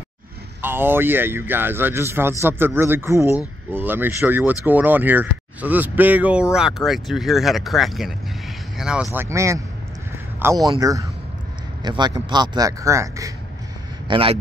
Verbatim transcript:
Oh yeah, you guys, I just found something really cool. Well, let me show you what's going on here. So this big old rock right through here had a crack in it. And I was like, man, I wonder if I can pop that crack. And I